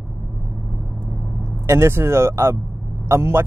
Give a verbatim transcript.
And this is a, a, a much